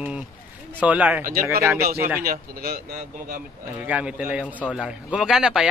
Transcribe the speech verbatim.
solar. Andyan nagagamit pa rin daw, nila. Sabi niya, so, nag, na, gumagamit, uh, nagagamit nila yung solar. Gumagana pa yan?